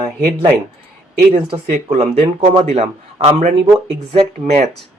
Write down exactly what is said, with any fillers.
Headline এই রেঞ্জটা select করলাম, দেন কমা দিলাম। আমরা নিব এক্স্যাক্ট ম্যাচ,